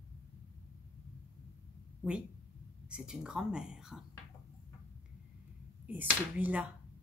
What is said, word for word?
Oui, c'est une grand-mère. Et celui-là,